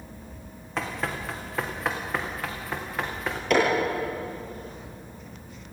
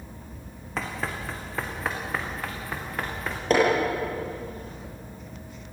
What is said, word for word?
(no speech)